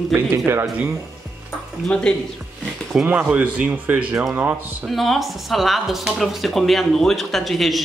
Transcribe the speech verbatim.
Bem temperadinho. Uma delícia. Com um arrozinho, um feijão, nossa. Nossa, salada só pra você comer à noite, que tá de regime.